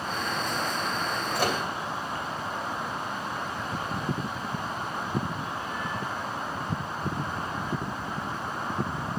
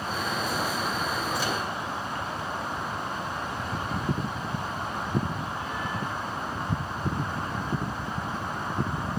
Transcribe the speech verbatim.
(no speech)